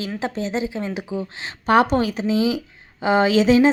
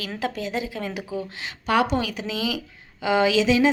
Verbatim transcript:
ఇంత పేదరికం ఎందుకు? పాపం ఇతని ఏదైనా